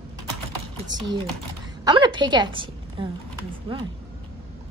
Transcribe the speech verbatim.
It's you. I'm gonna pickaxe you. Oh, never mind.